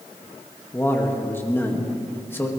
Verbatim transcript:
Water, there was none. So